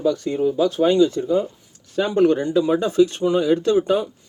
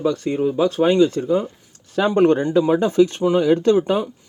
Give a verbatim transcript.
Box இருபது box வாங்கி வச்சுருக்கோம். சாம்பிளுக்கு ரெண்டு மட்டும் ஃபிக்ஸ் பண்ணோம், எடுத்து விட்டோம்.